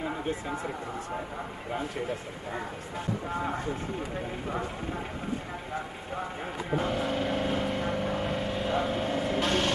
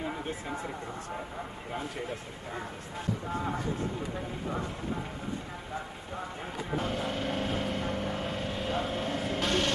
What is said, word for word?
అనేది సెన్సర్ ఇక్కడ ఉంది సార్, రాన్ చేయలేదు సార్, రాన్ చేస్తాను.